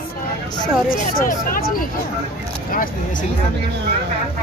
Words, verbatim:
सारे